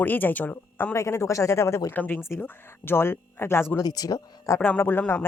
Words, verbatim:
পরেই যাই চলো। আমরা এখানে ঢোকার সাথে সাথে আমাদের ওয়েলকাম ড্রিঙ্কস দিল, জল আর গ্লাসগুলো দিচ্ছিল। তারপরে আমরা বললাম না আমরা